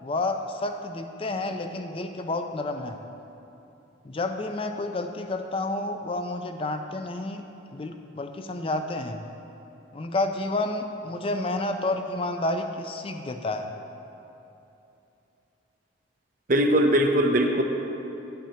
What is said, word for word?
वह सख्त दिखते हैं लेकिन दिल के बहुत नरम हैं। जब भी मैं कोई गलती करता हूँ वह मुझे डांटते नहीं बल्कि समझाते हैं। उनका जीवन मुझे मेहनत और ईमानदारी की सीख देता है। बिल्कुल बिल्कुल बिल्कुल।